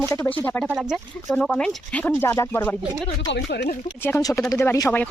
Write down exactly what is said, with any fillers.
মুখটা একটু বেশি ঢাপা ঢাপা লাগছে, তো নো কমেন্ট। এখন যা যাক বড় বাড়ি দিদি, এখন ছোট দাদুদের বাড়ি সবাই